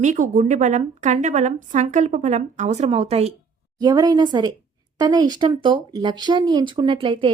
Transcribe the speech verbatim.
మీకు గుండె బలం, కండబలం, సంకల్ప బలం అవసరమవుతాయి. ఎవరైనా సరే తన ఇష్టంతో లక్ష్యాన్ని ఎంచుకున్నట్లయితే